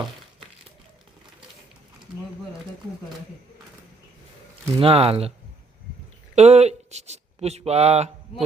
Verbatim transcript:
ના હાલ. પુષ્પા